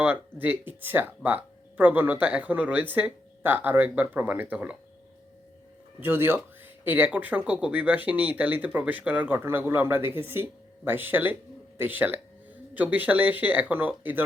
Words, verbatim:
যাওয়ার যে ইচ্ছা বা প্রবণতা এখনও রয়েছে তা আরও একবার প্রমাণিত হলো। যদিও এই রেকর্ড সংখ্যক অভিবাসী নিয়ে ইতালিতে প্রবেশ করার ঘটনাগুলো আমরা দেখেছি বাইশ সালে, তেইশ সালে, চব্বিশ সালে এসে এখনও এই